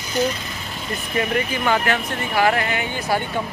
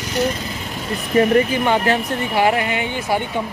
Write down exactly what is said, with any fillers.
तो इस कैमरे के माध्यम से दिखा रहे हैं ये सारी कम